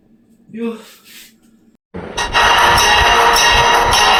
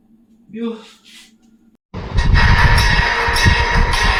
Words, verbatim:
Yuh.